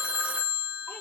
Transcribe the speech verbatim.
(no speech)